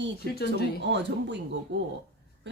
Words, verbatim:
실존주의. 전, 어 전부인 거고.